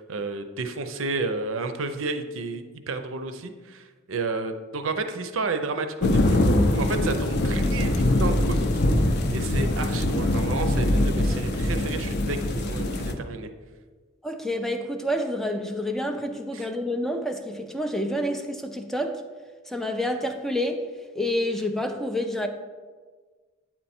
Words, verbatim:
euh, défoncée, euh, un peu vieille, qui est hyper drôle aussi. Et euh, donc en fait, l'histoire elle est dramatique au début. En fait, ça tourne très vite dans le comique. Et c'est archi drôle. Enfin, vraiment, c'est une de mes séries préférées. Je suis deg qu'ils ont qu'ils aient terminé. Ok, bah écoute, ouais, je voudrais, je voudrais bien après du coup garder le nom parce qu'effectivement j'avais vu un extrait sur TikTok, ça m'avait interpellé et je l'ai pas trouvé direct.